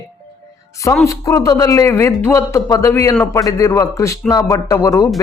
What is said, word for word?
ಸಂಸ್ಕೃತದಲ್ಲಿ ವಿದ್ವತ್ ಪದವಿಯನ್ನು ಪಡೆದಿರುವ ಕೃಷ್ಣ ಭಟ್ ಅವರು